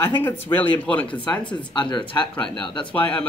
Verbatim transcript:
I think it's really important because science is under attack right now. That's why I'm